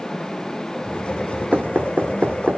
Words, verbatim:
(no speech)